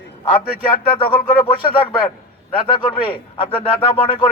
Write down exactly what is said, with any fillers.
আপনি চেয়ারটা দখল করে বসে থাকবেন, নেতা করবে আপনার নেতা মনে করে